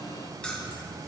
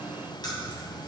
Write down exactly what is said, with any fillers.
(no speech)